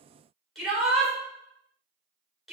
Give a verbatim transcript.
Get off!